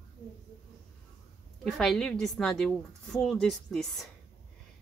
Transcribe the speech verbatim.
If I leave this now, they will fool this place.